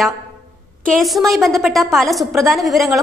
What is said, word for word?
കേസുമായി ബന്ധപ്പെട്ട പല സുപ്രധാന വിവരങ്ങളും